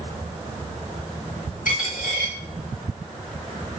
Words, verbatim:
(no speech)